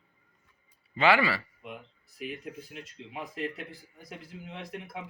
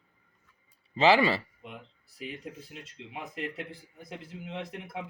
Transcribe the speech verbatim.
Var mı? Var. Seyir Tepesi'ne çıkıyor. Mal Seyir Tepesi mesela bizim üniversitenin kampüsü